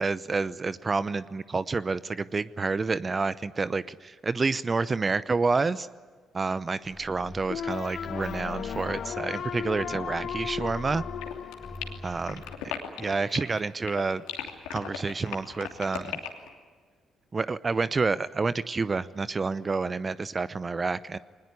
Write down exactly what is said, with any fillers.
as as as prominent in the culture, but it's like a big part of it now. I think that like at least North America wise, um, I think Toronto is kind of like renowned for its, uh, in particular, its Iraqi shawarma. Um, yeah, I actually got into a conversation once with. Um, I went to a I went to Cuba not too long ago, and I met this guy from Iraq. And